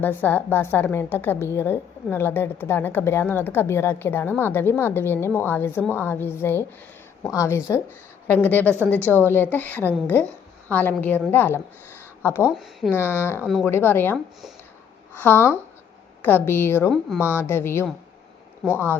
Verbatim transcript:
ബസാ ബാസാർമേനത്തെ കബീർ എന്നുള്ളത് എടുത്തതാണ്. കബീര എന്നുള്ളത് കബീറാക്കിയതാണ്. മാധവി മാധവിനെ മുആവിസ് മുആവിസയെ മുആവിസ്. റംഗ് ദേ ബസന്ത് ചോലത്തെ റംഗ്. ആലംഗീറിൻ്റെ ആലം. അപ്പോൾ ഒന്നും കൂടി പറയാം. ഹാ കബീറും മാധവിയും മുആ